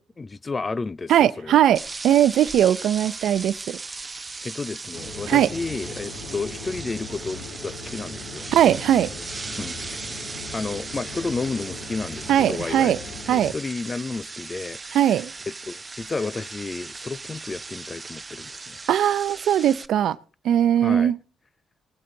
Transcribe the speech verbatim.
実はあるんですよ、はい、それが。はい。えーぜひお伺いしたいです。えっとですね、はい、私、えっと、一人でいることが好きなんですよ。はい、はい、うん。あの、まあ、人と飲むのも好きなんですけど、はい、ワイワイ。はい、で、一はい、人になるのも好きで、はい。えっと、実は私、ソロキャンプやってみたいと思ってるんですね。ああ、そうですか。えはい。ー、